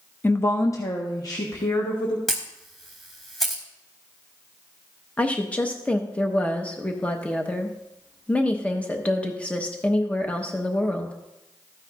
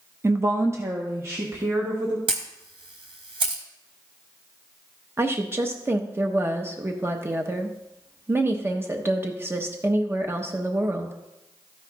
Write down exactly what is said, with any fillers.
Involuntarily, she peered over the... I should just think there was, replied the other. Many things that don't exist anywhere else in the world.